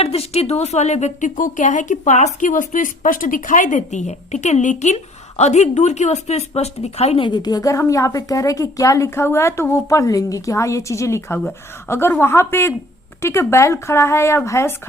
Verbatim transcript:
दृष्टि दोष वाले व्यक्ति को क्या है कि पास की वस्तु स्पष्ट दिखाई देती है, ठीक है, लेकिन अधिक दूर की वस्तु स्पष्ट दिखाई नहीं देती। अगर हम यहाँ पे कह रहे हैं कि क्या लिखा हुआ है तो वो पढ़ लेंगे कि हाँ ये चीजें लिखा हुआ है। अगर वहां पे ठीक है बैल खड़ा है या भैंस